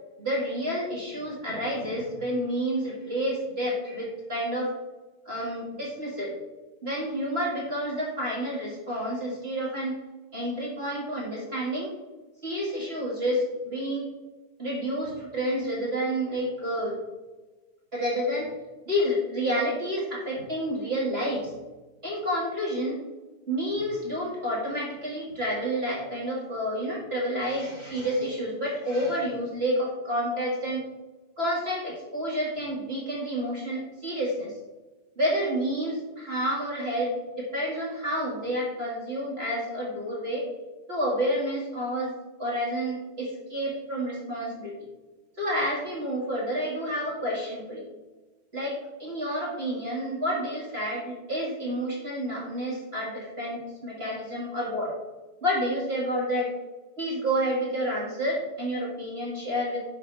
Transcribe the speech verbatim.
The real issues arises when memes replace depth with kind of um, dismissal. When humor becomes the final response instead of an entry point to understanding, serious issues risk being reduced to trends rather than like uh, rather than the realities affecting real lives. In conclusion, memes don't automatically travel li- kind of uh, you know trivialize serious issues, but overuse, lack of context, and constant exposure can weaken the emotional seriousness. Whether memes harm or help depends on how they are consumed as a doorway to awareness or, or as an escape from responsibility. So, as we move further, I do have a question for you. Like, in your opinion, what do you say is emotional numbness a defense mechanism or what? What do you say about that? Please go ahead with your answer and your opinion. Share with